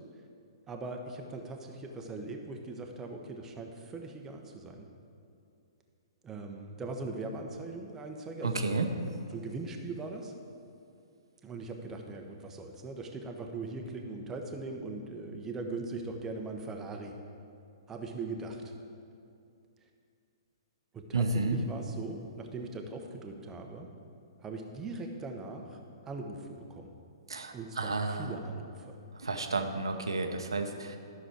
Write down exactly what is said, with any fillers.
Aber ich habe dann tatsächlich etwas erlebt, wo ich gesagt habe, okay, das scheint völlig egal zu sein. Ähm, da war so eine Werbeanzeige, Anzeige, also okay. so ein Gewinnspiel war das. Und ich habe gedacht, naja gut, was soll's. Ne? Da steht einfach nur hier klicken, um teilzunehmen und äh, jeder gönnt sich doch gerne mal einen Ferrari. Habe ich mir gedacht. Und tatsächlich war es so, nachdem ich da drauf gedrückt habe, habe ich direkt danach Anrufe bekommen. Und zwar ah, viele Anrufe. Verstanden, okay. Das heißt,